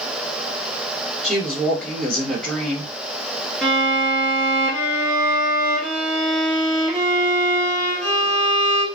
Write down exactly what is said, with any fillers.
She was walking as in a dream.